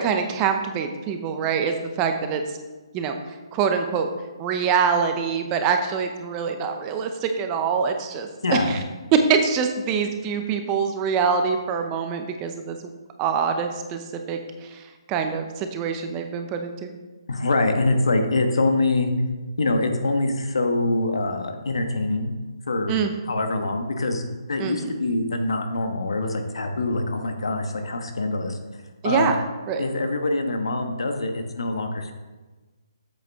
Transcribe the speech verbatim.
kinda captivates people, right, is the fact that it's, you know, quote unquote reality, but actually it's really not realistic at all. It's just Yeah. it's just these few people's reality for a moment because of this odd, specific kind of situation they've been put into. Right, and it's like it's only you know, it's only so, uh, entertaining for Mm. however long because it used to Mhm. be the not normal where it was, like, taboo, like, "Oh my gosh, like, how scandalous." Uh, Yeah, right. if everybody and their mom does it, it's no longer s